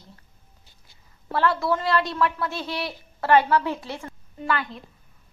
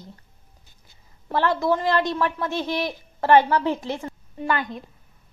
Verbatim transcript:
मला दोन वेळा डीमार्टमध्ये हे राजमा भेटलेच नाहीत.